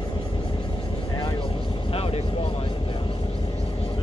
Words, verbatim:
Ja, jo. Her er det ikke spor mig.